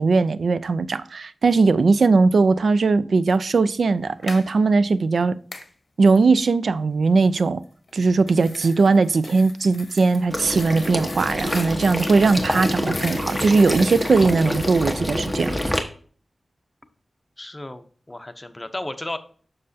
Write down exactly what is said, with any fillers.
月哪个月它们涨，但是有一些农作物它是比较受限的，然后它们呢是比较容易生长于那种就是说比较极端的几天之间它气温的变化，然后呢这样子会让它长得更好，就是有一些特定的农作物我记得是这样。是我还真不知道，但我知道